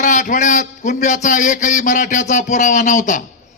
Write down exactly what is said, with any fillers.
आठवड्यात कुणब्याचा एकही मराठ्याचा पुरावा नव्हता.